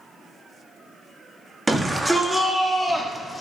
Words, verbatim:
(no speech)